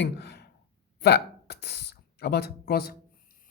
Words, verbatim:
facts about gross